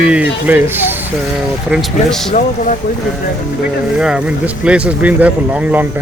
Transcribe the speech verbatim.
place, uh, friend's place, and uh, yeah, I mean this place has been there for long long time.